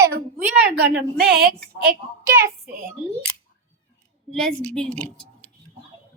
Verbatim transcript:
we are gonna make a castle. Let's build it.